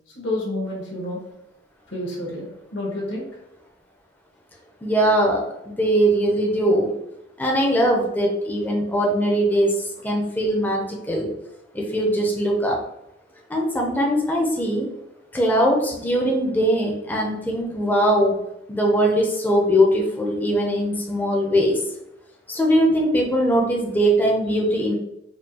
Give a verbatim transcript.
So those moments, you know, feel so real. Don't you think? Yeah, they really do. And I love that even ordinary days can feel magical if you just look up. And sometimes I see clouds during day and think, wow, the world is so beautiful even in small ways. So do you think people notice daytime beauty